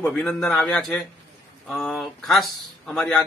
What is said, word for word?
અભિનંદન આવ્યા છે. ખાસ અમારી